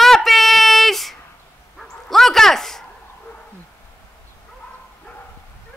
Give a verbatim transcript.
Puppies! Lucas!